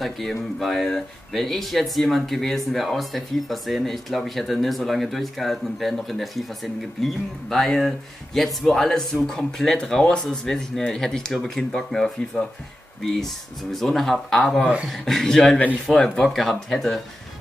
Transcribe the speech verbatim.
geben, weil wenn ich jetzt jemand gewesen wäre aus der FIFA-Szene, ich glaube, ich hätte nicht so lange durchgehalten und wäre noch in der FIFA-Szene geblieben, weil jetzt, wo alles so komplett raus ist, weiß ich nicht, hätte ich glaube keinen Bock mehr auf FIFA, wie ich es sowieso nicht habe, aber ich meine, wenn ich vorher Bock gehabt hätte,